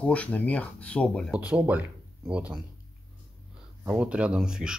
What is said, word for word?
Похож на мех соболя. Вот соболь, вот он. А вот рядом фиш.